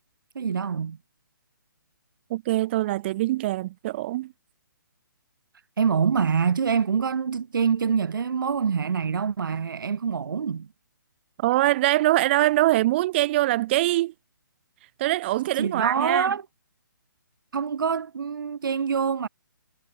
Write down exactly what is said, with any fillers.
Có gì đâu. Ok, tôi là tỷ bính kèm, tôi ổn. Em ổn mà, chứ em cũng có chen chân vào cái mối quan hệ này đâu mà em không ổn. Ôi, em đâu, đâu em đâu hề muốn chen vô làm chi. Tôi đến ổn cái đứng Thì ngoài đó, nha. không có ừm, chen vô mà